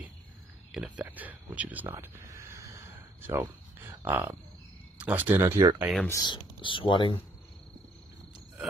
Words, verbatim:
in effect, which it is not. So um, I'll stand out here. I am squatting